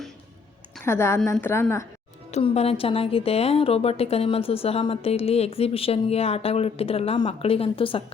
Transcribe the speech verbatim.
ಅದಾದ ನಂತರ ನಾ ತುಂಬಾ ಚೆನ್ನಾಗಿದೆ ರೋಬೋಟಿಕ್ ಅನಿಮಲ್ಸು ಸಹ. ಮತ್ತು ಇಲ್ಲಿ ಎಕ್ಸಿಬಿಷನ್ಗೆ ಆಟಗಳು ಇಟ್ಟಿದ್ರಲ್ಲ ಮಕ್ಕಳಿಗಂತೂ ಸಕ್ಕ